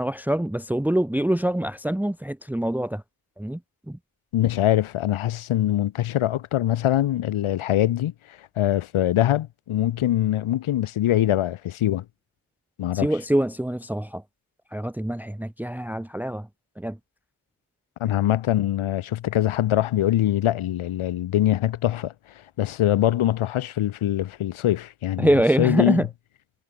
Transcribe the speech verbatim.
اروح شرم، بس هو بيقولوا بيقولوا شرم احسنهم في حته في الموضوع ده، فاهمني؟ مش عارف، انا حاسس ان منتشرة اكتر مثلا ال- الحاجات دي آه، في دهب، وممكن ممكن بس دي بعيدة بقى في سيوة، سيوه معرفش. سيوه سيوه نفسي اروحها. بحيرات الملح هناك، يا على الحلاوه بجد. انا عامة شفت كذا حد راح بيقول لي لا ال- ال- الدنيا هناك تحفة، بس برضو ما تروحهاش في ال- في ال- في الصيف، يعني ايوه الصيف دي ايوه